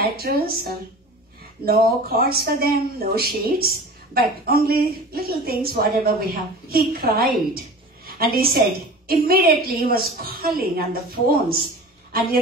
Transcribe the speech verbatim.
Mattress, uh, no cots for them, no sheets, but only little things, whatever we have. He cried and he said, immediately he was calling on the phones and he